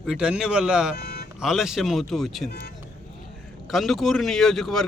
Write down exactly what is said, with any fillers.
వీటన్ని వల్ల ఆలస్యం అవుతూ వచ్చింది. కందుకూరు నియోజకవర్గం